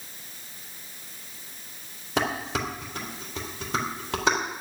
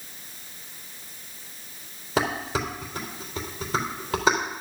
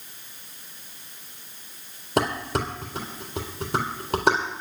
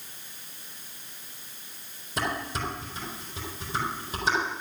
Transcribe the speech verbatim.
(no speech)